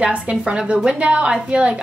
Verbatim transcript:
desk in front of the window. I feel like